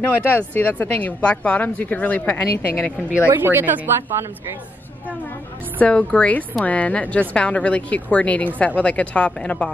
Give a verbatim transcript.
No, it does. See, that's the thing. You have black bottoms, you could really put anything and it can be like Where'd you get those black bottoms, Grace? So Gracelyn just found a really cute coordinating set with like a top and a bottom.